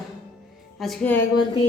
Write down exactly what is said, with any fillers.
আজকেও এক বালতি